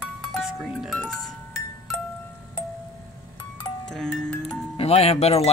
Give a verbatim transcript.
the screen does. Ta-da. It might have better light.